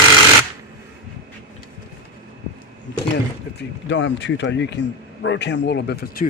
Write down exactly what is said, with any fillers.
You can, if you don't have them too tight, you can rotate them a little bit if it's too